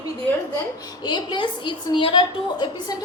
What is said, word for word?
be there, then A place it's nearer to epicenter